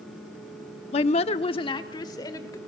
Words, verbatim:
My mother was an actress and a